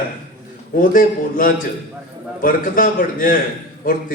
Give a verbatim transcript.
ਉਹਦੇ ਬੋਲਾਂ 'ਚ ਬਰਕਤਾਂ ਬੜੀਆਂ ਔਰ